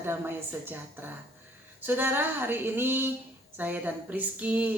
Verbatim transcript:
damai sejahtera. Saudara, hari ini saya dan Priski